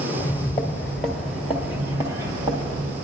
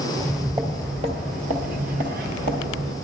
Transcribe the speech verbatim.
(no speech)